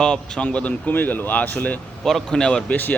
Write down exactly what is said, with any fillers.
সব সংবেদন কমে গেল, আসলে পরক্ষণে আবার বেশি